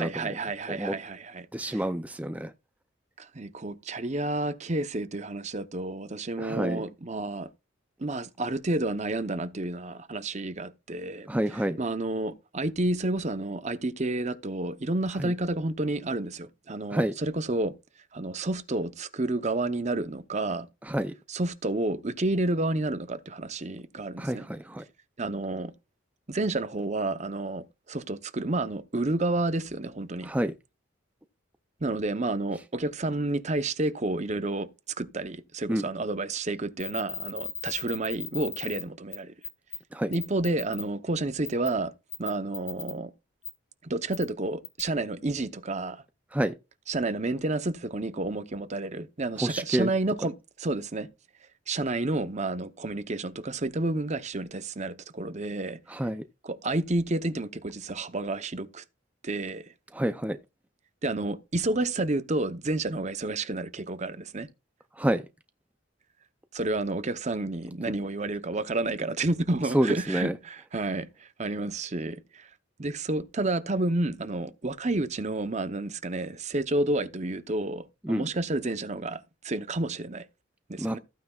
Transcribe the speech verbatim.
なと思ってしまうんですよね。かなりこうキャリア形成という話だと私はい。もまあまあある程度は悩んだなっていうような話があって、はいはい。まああの アイティー それこそあの アイティー 系だといろんなはい。働き方が本当にあるんですよ。あのはい。それこそあのソフトを作る側になるのか、はい。ソフトを受け入れる側になるのかっていう話があるんではいすね。はいはい。あの前者の方はあのソフトを作る、まああの売る側ですよね、本当に。はい。なので、まあ、あのお客さんに対してこういろいろ作ったり、それこそあうん。のアドバイスしていくっていうようなあの立ち振る舞いをキャリアで求められる。はい。一方であの後者については、まあ、あのどっちかというとこう社内の維持とかはい。社内のメンテナンスってところにこう重きを持たれる。で、あの社会、社保守系とか。内のコそうですね。社内の、まあ、あのコミュニケーションとかそういった部分が非常に大切になるってところで、はい。こう アイティー 系といっても結構実は幅が広くって、はいはい。で、あの、忙しさで言うと、前者の方が忙しくなる傾向があるんですね。はい。それは、あの、お客さんに何を言われるかわからないからというのも そうですね。はい、ありますし。で、そう、ただ多分、あの、若いうちの、まあ、なんですかね、成長度合いというと、まあ、もしうん。かしたら前者の方が強いのかもしれないですまあ、よね。